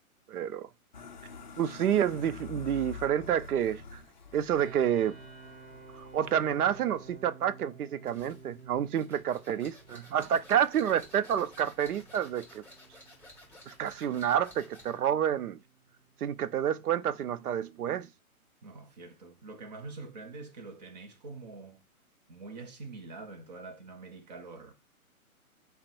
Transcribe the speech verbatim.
pero pues sí es dif- diferente a que eso de que o te amenacen o sí te ataquen físicamente a un simple carterista. Hasta casi respeto a los carteristas de que es casi un arte que te roben sin que te des cuenta, sino hasta después. No, cierto. Lo que más me sorprende es que lo tenéis como muy asimilado en toda Latinoamérica al oro.